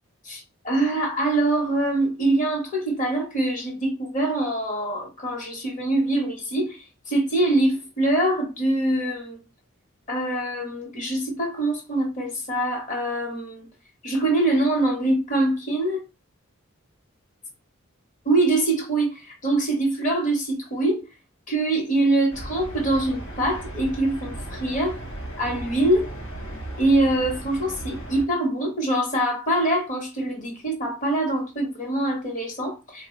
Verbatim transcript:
Heu, alors, hem, il y a un truc italien que j'ai découvert en quand je suis venue vivre ici, c'était les fleurs de, hem, je sais pas comment est-ce qu'on appelle ça, hem, je connais le nom en anglais, pumpkin. Oui, de citrouille. Donc c'est des fleurs de citrouille qu'ils trempent dans une pâte et qu'ils font frire à l'huile. Et euh, franchement, c'est hyper bon. Genre, ça a pas l'air, quand je te le décris, ça a pas l'air d'un truc vraiment intéressant.